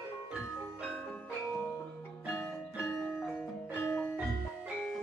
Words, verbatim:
(no speech)